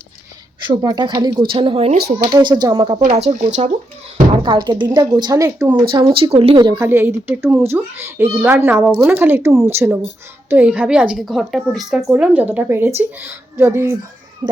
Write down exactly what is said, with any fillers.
সোফাটা খালি গোছানো হয়নি, সোফাটা এসব জামা কাপড় আছে গোছাবো, আর কালকের দিনটা গোছালে একটু মোছামুছি করলেই হয়ে যাবে। খালি এই দিকটা একটু মুছবো, এগুলো আর নামাবো না, খালি একটু মুছে নেবো। তো এইভাবেই আজকে ঘরটা পরিষ্কার করলাম যতটা পেরেছি। যদি